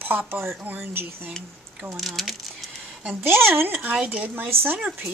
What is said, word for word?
pop art orangey thing going on. And then I did my centerpiece.